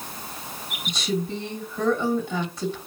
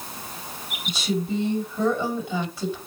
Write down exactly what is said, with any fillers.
It should be her own act to